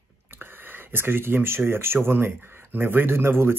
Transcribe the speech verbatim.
І скажіть їм, що якщо вони не вийдуть на вулицю,